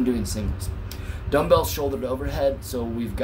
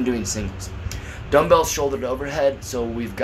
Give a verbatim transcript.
doing singles. Dumbbell shoulder to overhead, so we've got